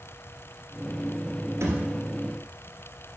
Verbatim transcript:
(no speech)